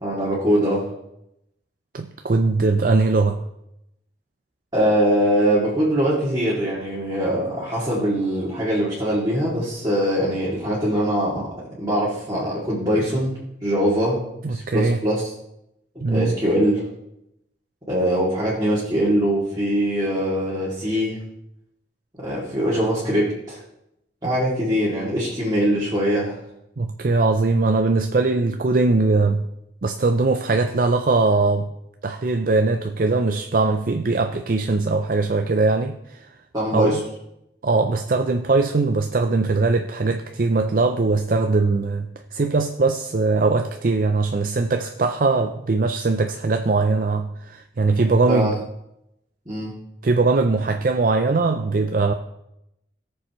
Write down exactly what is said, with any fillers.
انا لعبة كود اه. طب كود بأنهي لغة؟ أه بكود بلغات كتير يعني، آه، حسب الحاجة اللي بشتغل بيها، بس آه، يعني الحاجات اللي أنا بعرف أكود بايثون، جافا، سي بلس اوكي. بلس، اس مم. كيو ال، وفي حاجات نيو اس كيو ال، وفي سي، في جافا سكريبت، في حاجات كتير يعني اتش تي ام ال شوية. اوكي عظيم. انا بالنسبة لي الكودينج آه، بستخدمه في حاجات لها علاقة بتحليل البيانات وكده، مش بعمل فيه بيه ابلكيشنز او حاجة شبه كده يعني. طبعا او بايثون. اه بستخدم بايثون، وبستخدم في الغالب حاجات كتير ماتلاب، وبستخدم سي بلس بلس اوقات كتير يعني، عشان السنتكس بتاعها بيمشي سنتكس حاجات معينة. يعني في برامج، مم. في برامج محاكاة معينة بيبقى